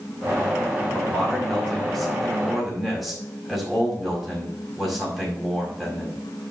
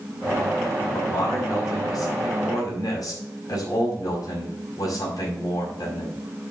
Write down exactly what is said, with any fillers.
Modern Celtic was more than this, as Old Bilton was something more than new.